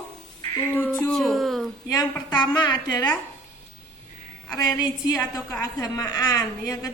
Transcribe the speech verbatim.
tujuh. Yang pertama adalah religi atau keagamaan. Yang kedua